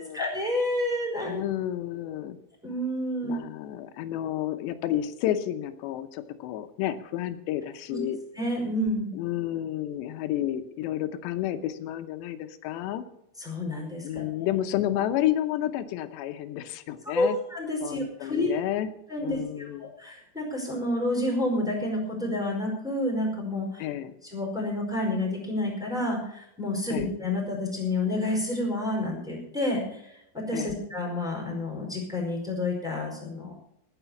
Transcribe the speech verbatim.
うーん。うーまん。あ、あの、やっぱり精神がこう、ちょっとこうね、不安定だそうでし、すね。ううーん。ん、やはりいろいろと考えてしまうんじゃないですか？そうなんですかね。うん、でもその周りの者たちが大変ですよそうね。なんですよ。ほんとに国ね。なんうですよ。ん。なんかその老人ホームだけのことではなく、なんかもう、ええ。私はお金の管理ができないから、もうすはい。べてあなたたちにお願いするわなんて言って、私たちええ。が、まあ、あの、実家に届いたその